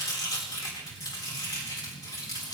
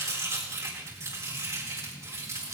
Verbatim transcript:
(no speech)